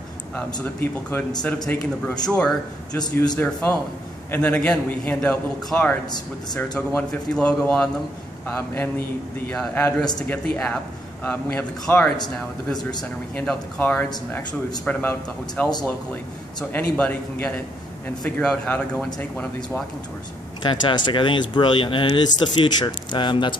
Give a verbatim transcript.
um, so that people could, instead of taking the brochure, just use their phone. And then again, we hand out little cards with the Saratoga one fifty logo on them um, and the, the uh, address to get the app. Um, we have the cards now at the Visitor Center. We hand out the cards, and actually we've spread them out at the hotels locally, so anybody can get it and figure out how to go and take one of these walking tours. Fantastic. I think it's brilliant, and it's the future. Um, that's